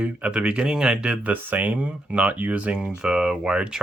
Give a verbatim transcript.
At the beginning I did the same, not using the wide chart.